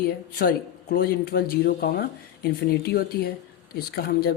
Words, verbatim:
है, sorry close interval zero comma infinity होती है। तो इसका हम जब